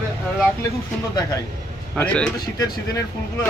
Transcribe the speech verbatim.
রাখলে খুব সুন্দর দেখায়। আর এগুলো শীতের সিজনের ফুলগুলো